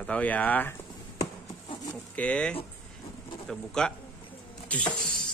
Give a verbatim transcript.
Tahu ya. Oke, kita buka.